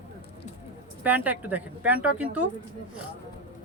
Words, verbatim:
প্যান্টটা একটু দেখেন, প্যান্টটাও কিন্তু